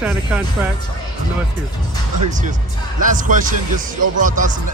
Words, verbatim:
sign a contract, no excuses. No excuses. Last question, just overall thoughts on